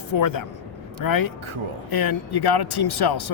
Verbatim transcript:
for them, right? Cool. And you got a team sell. So